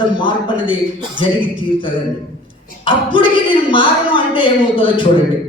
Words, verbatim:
మార్పు అనేది జరిగి తీరుతుందండి. అప్పటికి నేను మారను అంటే ఏమవుతుందో చూడండి.